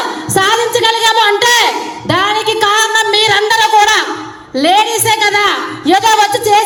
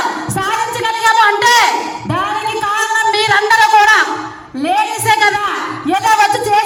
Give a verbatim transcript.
సాధించగలిగాము అంటే దానికి కారణం మీరందరూ కూడా లేడీసే కదా. ఏదో వచ్చి